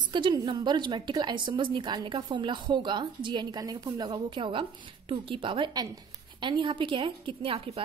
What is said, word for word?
इसका जो number of geometrical isomers निकालने का फॉर्मूला होगा, जीआई निकालने का फॉर्मूला होगा, वो क्या होगा, टू की पावर एन। एन यहाँ पे क्या है, कितने आपके पास